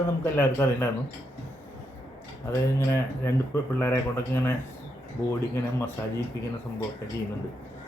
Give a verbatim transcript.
നമുക്ക് എല്ലാവർക്കും അറിയണ്ടായിരുന്നു. അത് ഇങ്ങനെ രണ്ട് പിള്ളേരെ കൊണ്ടൊക്കെ ഇങ്ങനെ ബോഡി ഇങ്ങനെ മസാജ് ചെയ്യിപ്പിക്കുന്ന സംഭവമൊക്കെ ചെയ്യുന്നുണ്ട്.